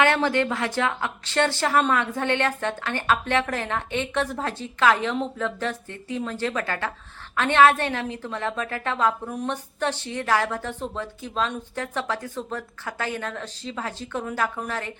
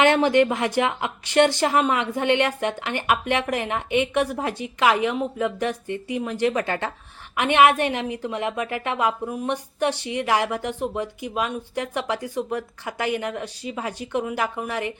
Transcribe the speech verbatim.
उन्हाळ्यामध्ये भाज्या अक्षरशः महाग झालेल्या असतात आणि आपल्याकडे ना एकच भाजी कायम उपलब्ध असते, ती म्हणजे बटाटा। आणि आज आहे ना मी तुम्हाला बटाटा वापरून मस्त अशी डाळ भातासोबत किंवा नुसत्या चपातीसोबत खाता येणार अशी भाजी करून दाखवणार आहे।